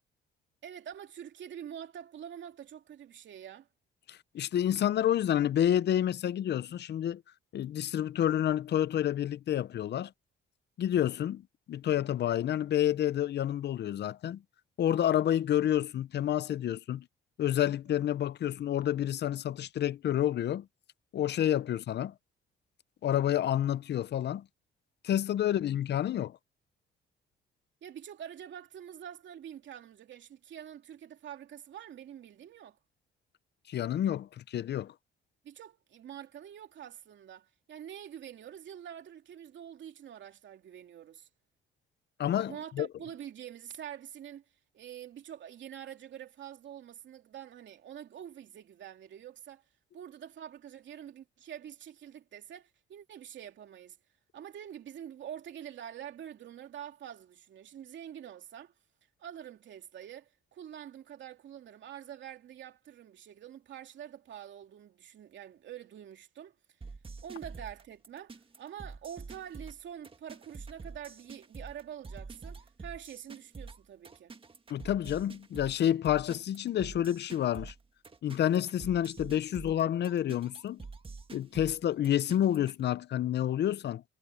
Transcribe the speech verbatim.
Evet ama Türkiye'de bir muhatap bulamamak da çok kötü bir şey ya. İşte insanlar o yüzden hani B Y D'ye mesela gidiyorsun. Şimdi e, distribütörlüğünü hani Toyota ile birlikte yapıyorlar. Gidiyorsun bir Toyota bayine hani B Y D de yanında oluyor zaten. Orada arabayı görüyorsun, temas ediyorsun. Özelliklerine bakıyorsun. Orada birisi hani satış direktörü oluyor. O şey yapıyor sana. Arabayı anlatıyor falan. Tesla'da öyle bir imkanın yok. Ya birçok araca baktığımızda aslında öyle bir imkanımız yok. Yani şimdi Kia'nın Türkiye'de fabrikası var mı? Benim bildiğim yok. Kia'nın yok, Türkiye'de yok. Birçok markanın yok aslında. Yani neye güveniyoruz? Yıllardır ülkemizde olduğu için o araçlar güveniyoruz. Ama Muhatap bulabileceğimizi, servisinin e, birçok yeni araca göre fazla olmasından hani ona o bize güven veriyor. Yoksa burada da fabrikası yok. Yarın bir gün Kia biz çekildik dese yine bir şey yapamayız. Ama dediğim gibi bizim gibi orta gelirli aileler böyle durumları daha fazla düşünüyor. Şimdi zengin olsam alırım Tesla'yı. Kullandığım kadar kullanırım. Arıza verdiğinde yaptırırım bir şekilde. Onun parçaları da pahalı olduğunu düşün yani öyle duymuştum. Onu da dert etmem. Ama orta halli son para kuruşuna kadar bir, bir araba alacaksın. Her şeysini düşünüyorsun tabii ki. E, tabii canım. Ya şey parçası için de şöyle bir şey varmış. İnternet sitesinden işte beş yüz dolar mı ne veriyormuşsun? E, Tesla üyesi mi oluyorsun artık hani ne oluyorsan.